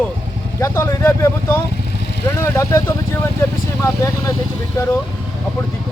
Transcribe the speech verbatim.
గతంలో ఇదే ప్రభుత్వం రెండు వందల డెబ్బై తొమ్మిది జీవో అని చెప్పేసి మా పేకల మీద తెచ్చి పెట్టారు. అప్పుడు